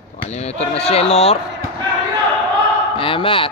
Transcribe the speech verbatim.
Pallino ritorna Shellnor. Emmet.